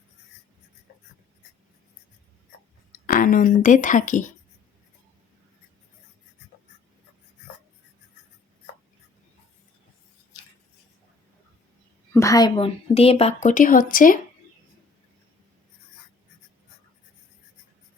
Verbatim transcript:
আনন্দে থাকি। ভাই বোন দিয়ে বাক্যটি হচ্ছে